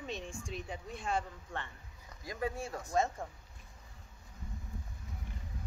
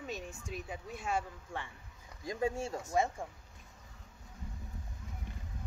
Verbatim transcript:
ministry that we have on plan. Bienvenidos. Welcome.